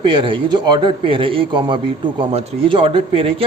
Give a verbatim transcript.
pair है, ये जो ऑर्डर्ड पेयर है ए comma B two comma three, ये जो ऑर्डर्ड पेयर है क्या